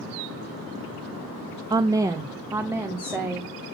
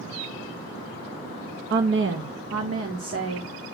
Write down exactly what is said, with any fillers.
Amen. Amen. Say.